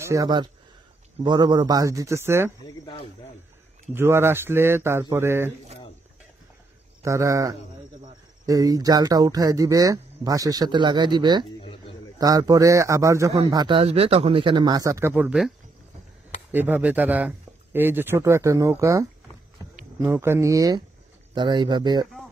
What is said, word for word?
সে আবার বড় বড় বাঁশ দিতেছে। জোয়ার আসলে তারপরে তারা এই জালটা উঠায় দিবে, বাঁশের সাথে লাগাই দিবে। তারপরে আবার যখন ভাটা আসবে তখন এখানে মাছ আটকা পড়বে। এভাবে তারা এই যে ছোট একটা নৌকা নৌকা নিয়ে তারা এইভাবে